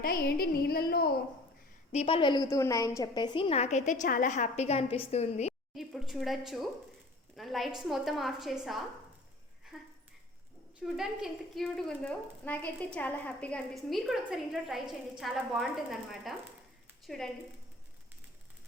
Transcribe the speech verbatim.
ఏంటి నీళ్ళల్లో దీపాలు వెలుగుతూ ఉన్నాయని చెప్పేసి నాకైతే చాలా హ్యాపీగా అనిపిస్తుంది. ఇప్పుడు చూడొచ్చు లైట్స్ మొత్తం ఆఫ్ చేసా, చూడడానికి ఎంత క్యూట్గా ఉందో. నాకైతే చాలా హ్యాపీగా అనిపిస్తుంది. మీరు కూడా ఒకసారి ఇంట్లో ట్రై చేయండి, చాలా బాగుంటుంది అనమాట. చూడండి